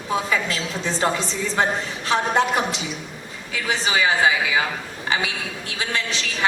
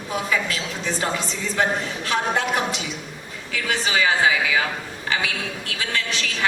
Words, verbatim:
Perfect name for this docu-series, but how did that come to you? It was Zoya's idea. I mean, even when she had